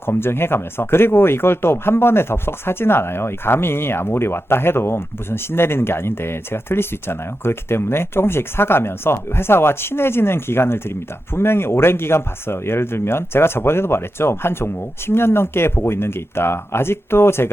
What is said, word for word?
검증해가면서, 그리고 이걸 또 한 번에 덥석 사지는 않아요. 감이 아무리 왔다 해도 무슨 신내리는 게 아닌데 제가 틀릴 수 있잖아요. 그렇기 때문에 조금씩 사가면서 회사와 친해지는 기간을 드립니다. 분명히 오랜 기간 봤어요. 예를 들면 제가 저번에도 말했죠. 한 종목 십 년 넘게 보고 있는 게 있다. 아직도 제가